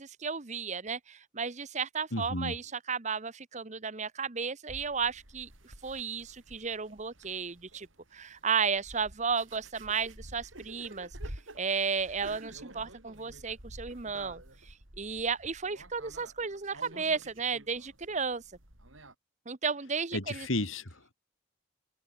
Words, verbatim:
que eu via, né. Mas de certa forma Uhum. isso acabava ficando na minha cabeça e eu acho que foi isso que gerou um bloqueio de tipo: "Ai, a sua avó gosta mais das suas primas, eh, ela não se importa com você e com seu irmão". E a e foi ficando essas coisas na cabeça, né, desde criança. Então desde É aquele difícil.